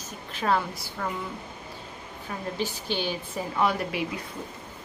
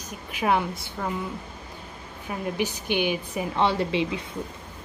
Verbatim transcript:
crumbs from from the biscuits and all the baby food.